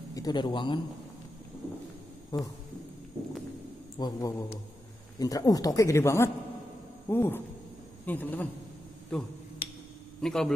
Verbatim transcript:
Itu ada ruangan. Wow. Wow, wow, wow. Intra, uh, tokek gede banget. Uh. Nih, teman-teman. Tuh. Ini kalau belum